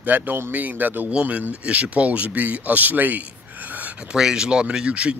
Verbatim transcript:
that don't mean that the woman is supposed to be a slave. And praise the Lord, many of you treat